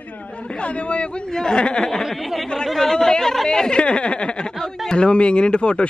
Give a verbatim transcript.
hello mummy, എങ്ങനെയുണ്ട് photo